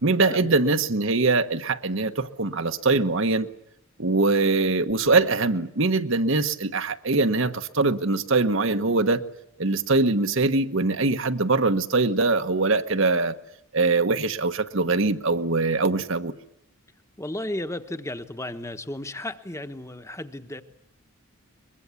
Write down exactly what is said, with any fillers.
مين بقى إدّى الناس إن هي الحق إن هي تحكُم على style معيّن، و وسؤال أهَم، مين إدّى الناس الأحَقية إن هي تفترض إن style معيّن هو ده الstyle المثالي، وإن أي حد برّه الstyle ده هو لأ كده آآ وِحِش أو شكله غريب أو أو مش مقبول؟ والله هي بقى بترجع لطباع الناس، هو مش حق يعني م حد ادّا